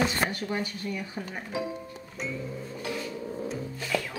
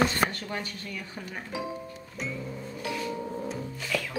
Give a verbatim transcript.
铲屎官其实也很难。